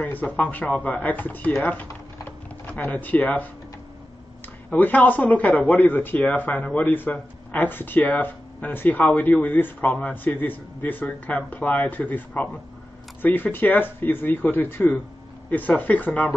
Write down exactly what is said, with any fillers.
is a function of uh, x T F and a T F. And we can also look at uh, what is a T F and what is a x T F and see how we deal with this problem and see this this can apply to this problem. So if T F is equal to two, it's a fixed number.